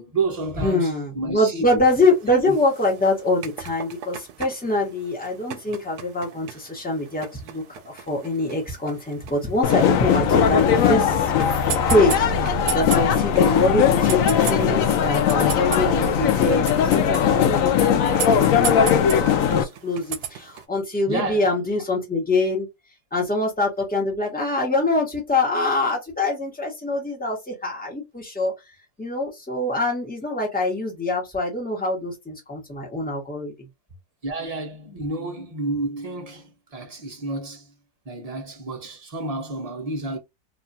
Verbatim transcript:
Though sometimes Hmm. my But but seed, does it does it work like that all the time? Because personally, I don't think I've ever gone to social media to look for any X content. But once I open my Twitter, the first page that I will see them will always be of things that are already edited, and I will like, oh, just close it until yeah, maybe I'm doing something again. And someone start talking and they'll be like, ah, you're not on Twitter. Ah, Twitter is interesting. All this. I'll say, ah, you push sure you know so and it's not like I use the app, so I don't know how those things come to my own algorithm. yeah, yeah. You know, you think that it's not like that, but somehow, somehow, this is how